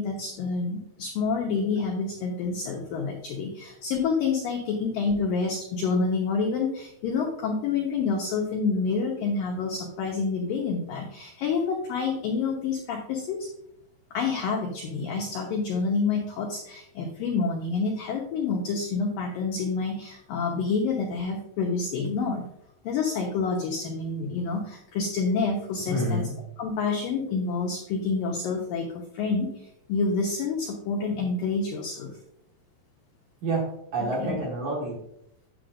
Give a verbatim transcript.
That's uh, small daily habits that build self-love actually. Simple things like taking time to rest, journaling, or even, you know, complimenting yourself in the mirror can have a surprisingly big impact. Have you ever tried any of these practices? I have actually. I started journaling my thoughts every morning, and it helped me notice, you know, patterns in my uh, behavior that I have previously ignored. There's a psychologist, I mean, you know, Kristen Neff, who says that compassion involves treating yourself like a friend. You listen, support, and encourage yourself. Yeah, I love that analogy.